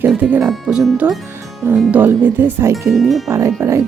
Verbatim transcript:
বিকেল থেকে রাত পর্যন্ত দল বেঁধে সাইকেল নিয়ে পাড়ায় পাড়ায়